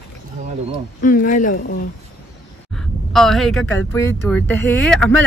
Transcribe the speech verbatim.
Hello mo. Ừ, hello. Ờ hay cái cái bữa tuổi thế hi, à mà